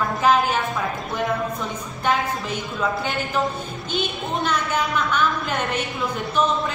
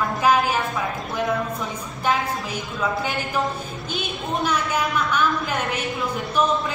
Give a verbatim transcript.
bancarias para que puedan solicitar su vehículo a crédito y una gama amplia de vehículos de todo precio.